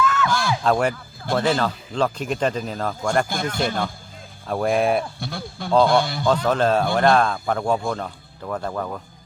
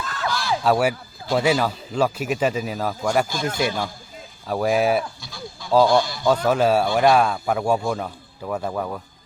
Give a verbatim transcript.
เอาไว้กว่าได้เนาะล็อกคิกเตอร์เนี่ยเนาะกว่าได้คู่พิเศษเนาะเอาไว้ออออสอเลยเอาไว้ได้ปารากวาโพเนาะตัวแต่ว่า